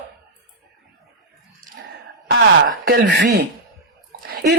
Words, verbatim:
Ah, quelle vie! Il